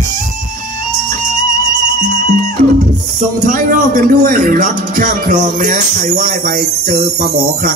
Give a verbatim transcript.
ส่งท้ายรอบกันด้วยรักข้ามคลองนะฮะใครว่ายไปเจอปลาหมอครั้ง